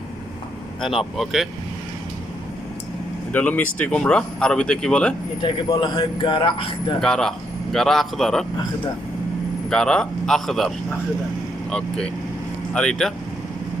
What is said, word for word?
and up. Okay, এটা হলো মিষ্টি কুমড়া, আরবিতে কি বলে? এটাকে বলা হয় গারা আখদার। গারা গারা আখদার আখদার গারা আখদার আখদার ওকে। আর এটা